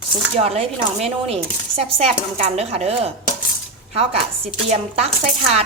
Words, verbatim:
สุดยอดเลยพี่น้องเมนูนี่แซ่บๆนำกันเด้อค่ะเด้อเฮากะสิเตรียมตักใส่ถาด